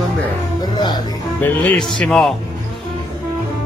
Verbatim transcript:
Ferrari. Bellissimo.